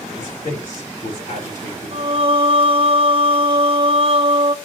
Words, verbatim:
His face was agitated.